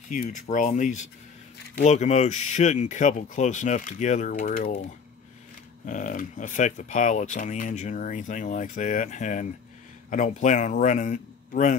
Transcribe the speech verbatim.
huge problem. These locomotives shouldn't couple close enough together where it'll um, affect the pilots on the engine or anything like that. And I don't plan on running running